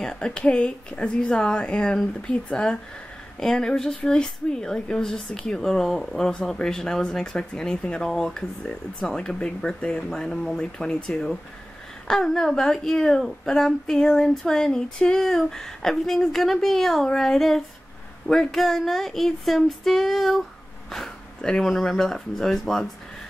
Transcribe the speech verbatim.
a cake, as you saw, and the pizza, and it was just really sweet. Like, it was just a cute little little celebration. I wasn't expecting anything at all, because it's not like a big birthday of mine. I'm only twenty-two. I don't know about you, but I'm feeling twenty-two. Everything's gonna be alright if we're gonna eat some stew. Does anyone remember that from Zoe's vlogs?